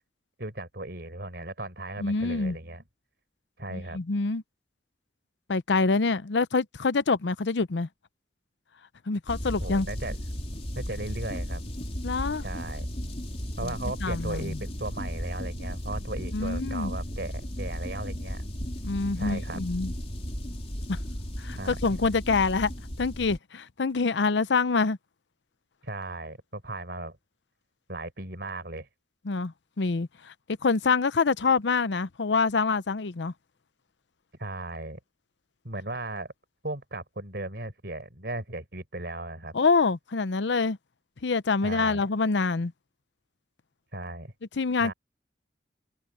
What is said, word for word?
ดูจากตัวเอกหรือเปล่าเนี่ยแล้วตอนท้ายก็อืมาเฉลยอะไรมเงี้ยใช่อืครับมฮึไปไกลแล้วเนี่ยแล้วเขาเขาจะจบไหมเขาจะหยุดไหมมีข้อสรุปยังโอ้น่าจะน่าจะเรื่อยๆครับแล้วใช่เพราะว่าเขาไปก็เปลี่ยนตัวตามเลยเอกเป็นตัวใหม่แล้วอะไรเงี้ยเพราะว่าตัวเอกอืตัวเก่ามแบบแก่แก่แล้วอะไรเงี้ยอืมฮึใช่ครับอืมก็สมใช่ควรจะแก่แล้วทั้งกี่ทั้งกี่อันแล้วสร้างมาใช่ก็ผ่านมาแบบหลายปีมากเลยเนาะมีไอ้คนสร้างก็ค่าจะชอบมากนะเพราะว่าสร้างและสร้างอีกเนาะใช่เหมือนว่าผู้กำกับคนเดิมเนี่ยเสียเนี่ยเสียชีวิตไปแล้วนะครับโอ้ขนาดนั้นเลยพี่จะจำใช่ไม่ได้แล้วเพราะมันนานใช่แล้วทีมงานนะ